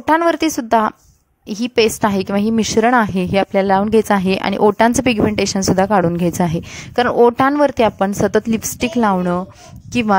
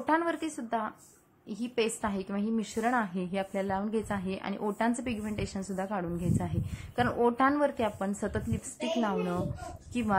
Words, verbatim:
ओठांवरती सुद्धा ही पेस्ट आहे किंवा ही मिश्रण आहे हे आपल्याला लावून घ्यायचं आहे आणि ओठांचं पिगमेंटेशन सुद्धा काढून घ्यायचं आहे. कारण ओठांवरती आपण सतत लिपस्टिक लावणं किंवा